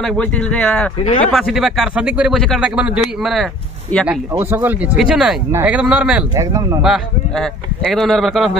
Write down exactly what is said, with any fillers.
অনেক বলতেছিল যে ক্যাপাসিটি বা কার শাদি করে বসে কারটা মানে মানে ইয়া ও সকল কিছু কিছু নাই একদম নরমাল একদম নরমাল বাহ একদম নরমাল কোন